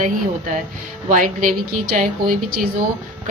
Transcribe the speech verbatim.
ही होता है। White gravy की चाहे कोई भी चीज़ हो,